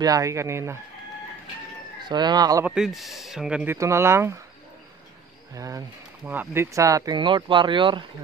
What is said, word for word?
biyahe kanina. So ayan mga kalapatids, hanggang dito na lang. Ayan, mga update sa ating North Warrior.